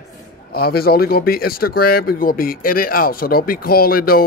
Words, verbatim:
Uh, if it's only going to be Instagram, it's going to be in and out. So don't be calling no